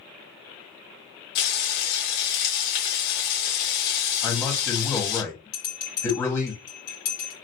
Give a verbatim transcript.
I must and will write. It really